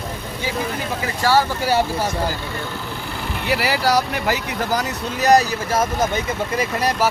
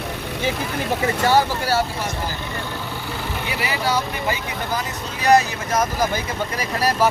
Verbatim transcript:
ये कितनी बकरे? चार बकरे आपके पास। ये रेट आपने भाई की ज़बानी सुन लिया। ये वजाहतुल्लाह भाई के बकरे खड़े हैं।